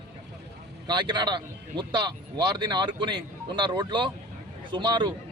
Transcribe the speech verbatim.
కాకినాడ ముత్త వారధిని ఆరుకుని ఉన్న రోడ్లో సుమారు